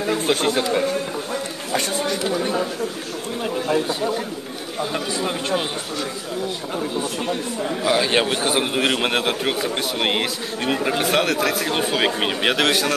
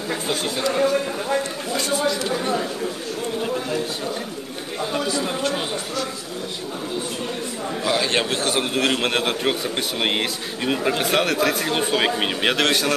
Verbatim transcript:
сто шестьдесят кадров. А сейчас я говорю. А на підставі чого за сто шістдесят? А я виказав недовіру, в мене на трьох записано є. І ми приписали тридцять голосів як мінімум. Я дивився на